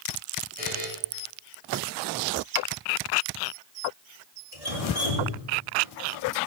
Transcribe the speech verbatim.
(no speech)